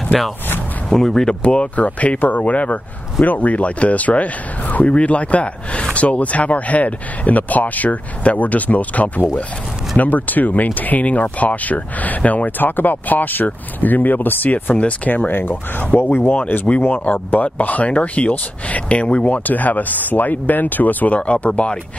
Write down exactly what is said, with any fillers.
Now, when we read a book or a paper or whatever, we don't read like this, right? We read like that. So let's have our head in the posture that we're just most comfortable with. Number two, maintaining our posture. Now, when I talk about posture, you're going to be able to see it from this camera angle. What we want is we want our butt behind our heels, and we want to have a slight bend to us with our upper body.